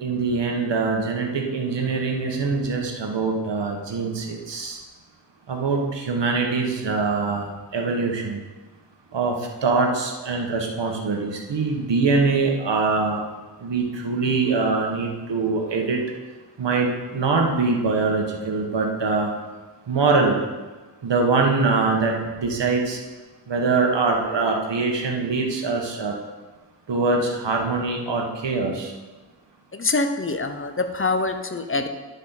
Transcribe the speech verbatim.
In the end, uh, genetic engineering isn't just about uh, genes, it's about humanity's uh, evolution of thoughts and responsibilities. The D N A uh, we truly uh, need to edit might not be biological but uh, moral, the one uh, that decides whether our uh, creation leads us uh, towards harmony or chaos. Exactly, uh, the power to edit